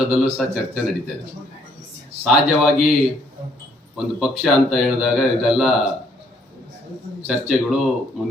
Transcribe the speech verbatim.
ದಲ್ಲೂ ಸಹ ಚರ್ಚೆ ನಡೀತಾ ಇದೆ. ಸಹಜವಾಗಿ ಒಂದು ಪಕ್ಷ ಅಂತ ಹೇಳಿದಾಗ ಇದೆಲ್ಲ ಚರ್ಚೆಗಳು